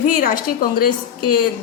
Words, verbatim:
भी राष्ट्रीय कांग्रेस के